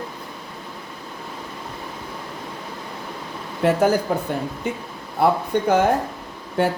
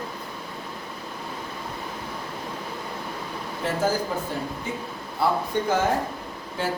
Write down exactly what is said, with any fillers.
पैंतालीस परसेंट, ठीक। आपसे कहा है